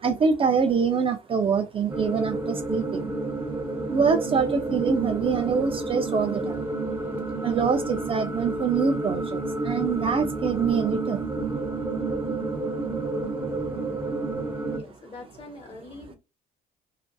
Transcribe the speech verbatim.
I felt tired even after working, even after sleeping. Work started feeling heavy and I was stressed all the time. I lost excitement for new projects and that scared me a little. Yeah, so that's an early